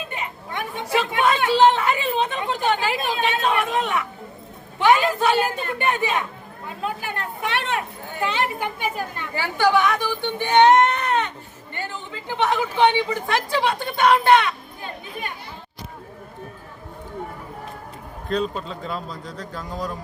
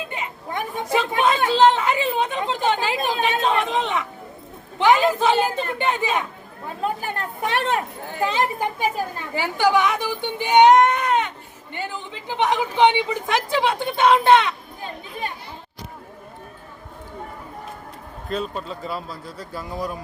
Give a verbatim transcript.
Check పోస్టుల లారీలు వదలకూడదు, నైట్ ఒక గంట వదలాల. పోలీసు వాళ్ళు ఎందుకుంటే అది ఎంత బాధ అవుతుంది. నేను ఒక బిడ్డ బాగుంటుకొని ఇప్పుడు సచ్చి బతుకుతా ఉండా. కేల్పట్ల గ్రామ పంచాయతీ గంగవరం